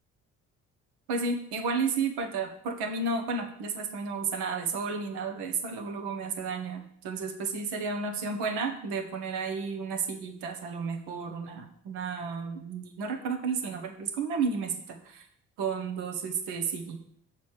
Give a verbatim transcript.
Pues sí, igual y sí, para- porque a mí no, bueno, ya sabes que a mí no me gusta nada de sol ni nada de eso, luego, luego me hace daño. Entonces, pues sí, sería una opción buena de poner ahí unas sillitas, a lo mejor una, una, no recuerdo cuál es el nombre, pero es como una mini mesita con dos, este, sillitas